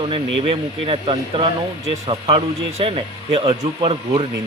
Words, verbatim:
ને નેવે મૂકીને તંત્રનું જે સફાળું જે છે ને એ હજુ પર ઘોર નિંદા